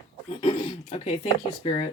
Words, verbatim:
Okay, thank you, Spirit.